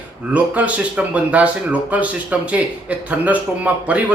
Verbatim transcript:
Local system બંધાશે. Local system છે એ થંડરસ્ટોર્મમાં પરિવર્તન